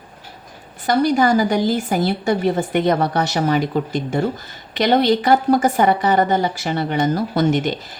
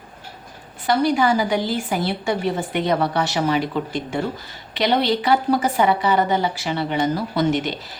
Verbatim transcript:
ಸಂವಿಧಾನದಲ್ಲಿ ಸಂಯುಕ್ತ ವ್ಯವಸ್ಥೆಗೆ ಅವಕಾಶ ಮಾಡಿಕೊಟ್ಟಿದ್ದರೂ ಕೆಲವು ಏಕಾತ್ಮಕ ಸರಕಾರದ ಲಕ್ಷಣಗಳನ್ನು ಹೊಂದಿದೆ.